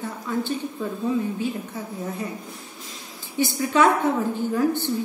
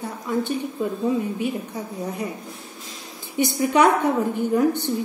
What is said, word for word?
तथा आंचलिक वर्गों में भी रखा गया है। इस प्रकार का वर्गीकरण